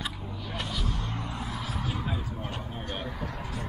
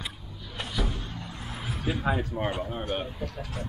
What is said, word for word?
Didn't paint it tomorrow, but I know about it.